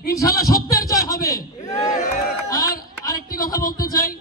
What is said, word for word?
ইনশাআল্লাহ সত্যের জয় হবে। আর আরেকটি কথা বলতে চাই,